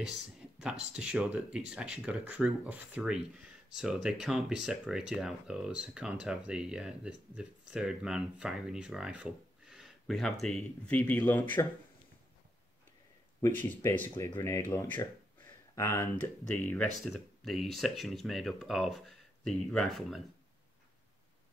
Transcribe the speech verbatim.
This, that's to show that it's actually got a crew of three, so they can't be separated out. Those I can't have the, uh, the the third man firing his rifle. We have the V B launcher, which is basically a grenade launcher, and the rest of the the section is made up of the riflemen.